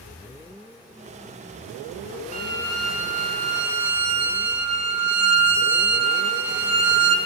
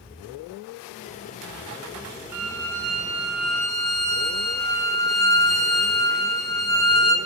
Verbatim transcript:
(no speech)